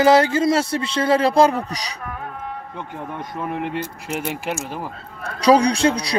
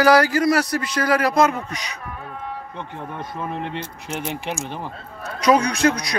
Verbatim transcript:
Belaya girmezse bir şeyler yapar bu kuş. Yok ya, daha şu an öyle bir şeye denk gelmedi ama. Çok yüksek uçuyor.